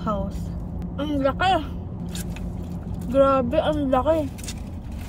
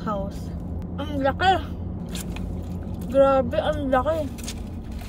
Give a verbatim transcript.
House. Ang laki. Grabe, ang laki.